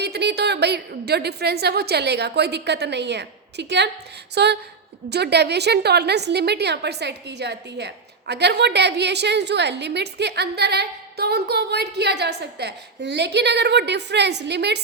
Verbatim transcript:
इतनी तो भाई जो डिफरेंस है वो चलेगा, कोई दिक्कत नहीं है, ठीक है। सो so, जो डेविएशन टॉलरेंस लिमिट यहाँ पर सेट की जाती है, अगर वो डेविएशन जो है लिमिट्स के अंदर है तो उनको अवॉइड किया जा सकता है, लेकिन अगर वो डिफरेंस लिमिट्स